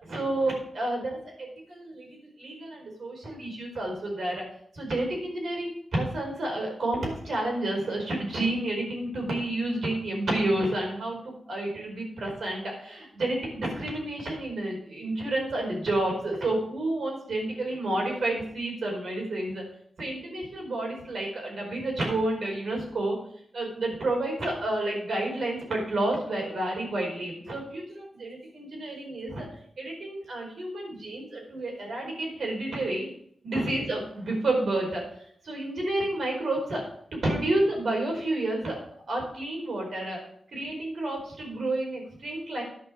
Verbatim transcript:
So uh, there is a ethical, legal, legal and social issues also there. So genetic engineering presents uh, complex challenges. Uh, should gene editing to be used in embryos and how to uh, it will be present? Genetic discrimination in uh, insurance and jobs. So who owns genetically modified seeds or medicines? So international bodies like uh, W H O and uh, UNESCO uh, that provides uh, like guidelines, but laws va- vary widely. So future of genetic engineering is editing uh, human genes to eradicate hereditary disease uh, before birth. So, engineering microbes uh, to produce biofuels uh, or clean water, uh, creating crops to grow in extreme climate.